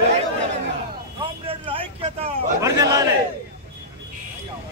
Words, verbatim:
కామ్రేడ్ల ఐక్యత.